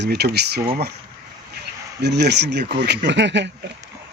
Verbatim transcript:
Gezmeyi çok istiyorum ama beni yersin diye korkuyorum.